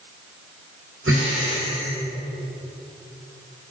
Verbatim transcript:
(no speech)